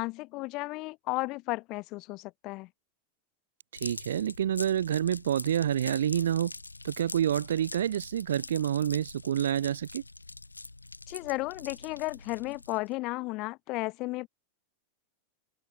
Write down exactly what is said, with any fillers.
मानसिक ऊर्जा में और भी फर्क महसूस हो सकता है। ठीक है, लेकिन अगर घर में पौधे या हरियाली ही ना हो, तो क्या कोई और तरीका है जिससे घर के माहौल में सुकून लाया जा सके? जी जरूर, देखिए अगर घर में पौधे ना होना तो ऐसे में